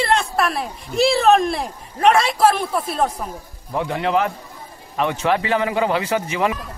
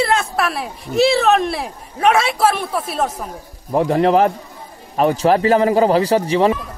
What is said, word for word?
रास्ता ने ई रोड ने लड़ाई करमु तहसीलर संगे। बहुत धन्यवाद। आ छुआ पिला मनकर भविष्य जीवन